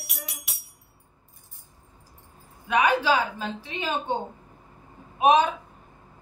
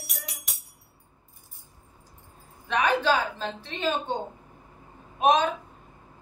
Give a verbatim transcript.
राजदार मंत्रियों को और